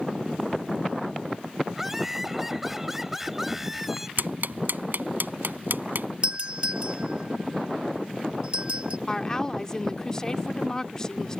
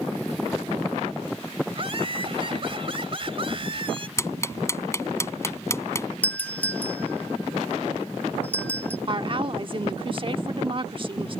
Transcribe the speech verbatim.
Our allies in the crusade for democracy must